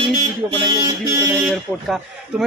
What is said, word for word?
Video बनाइए video बनाइए airport का। तो मैं